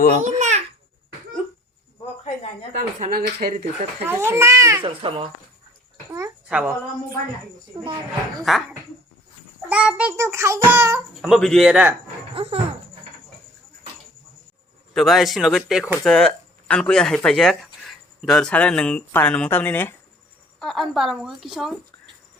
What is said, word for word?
뭐 खाइना냐? 땅 자나가 차이를 들까? 차이를 삼어. 잡아. 하? 나도 खाइदे. हम वीडियो हेरा तो guys in लोग ते खर्चा अनको या हाइफाइजाक दर सारा नों पारा नों तामनि ने अन पारा मखा किसं